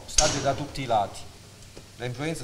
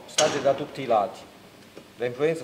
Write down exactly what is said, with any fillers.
state da tutti i lati. Le influenze